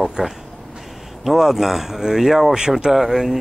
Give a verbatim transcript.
Ну ладно, я, в общем-то,